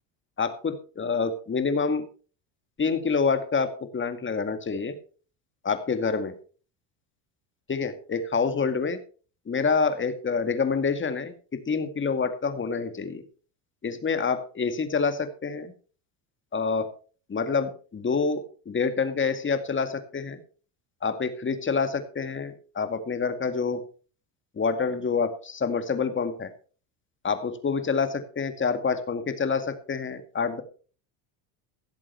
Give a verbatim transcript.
आपको मिनिमम तीन किलोवाट का आपको प्लांट लगाना चाहिए आपके घर में। ठीक है, एक हाउस होल्ड में मेरा एक रिकमेंडेशन है कि तीन किलोवाट का होना ही चाहिए। इसमें आप एसी चला सकते हैं, अ, मतलब दो डेढ़ टन का एसी आप चला सकते हैं। आप एक फ्रिज चला सकते हैं। आप अपने घर का जो वाटर जो आप सबमर्सिबल पंप है आप उसको भी चला सकते हैं। चार पांच पंखे चला सकते हैं। आठ